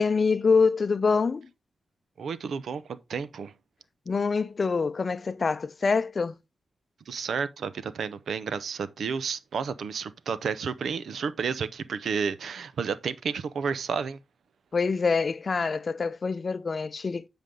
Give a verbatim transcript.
Oi, amigo, tudo bom? Oi, tudo bom? Quanto tempo? Muito. Como é que você tá? Tudo certo? Tudo certo, a vida tá indo bem, graças a Deus. Nossa, tô me sur... tô até surpre... surpreso aqui, porque fazia tempo que a gente não conversava, hein? Pois é, e cara, tô até com de vergonha. Te li-